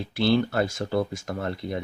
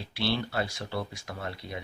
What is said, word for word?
eighteen isotope इस्तेमाल किया